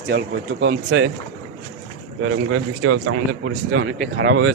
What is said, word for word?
অল্প একটু কমছে, তো এরকম করে বৃষ্টি হচ্ছে আমাদের পরিস্থিতি অনেকটাই খারাপ হয়েছে।